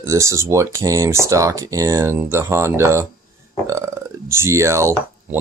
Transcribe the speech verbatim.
This is what came stock in the Honda uh, G L